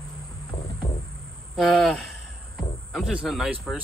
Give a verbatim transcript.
Uh, I'm just a nice person.